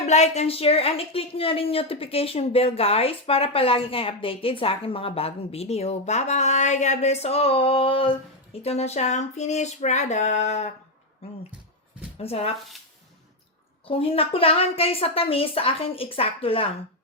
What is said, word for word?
like and share, and i-click nyo rin yung notification bell guys para palagi kayong updated sa aking mga bagong video. Bye-bye! God bless all! Ito na siyang finished product. Mm. Ang sarap. Kung hinakulangan kayo sa tamis, sa akin eksakto lang.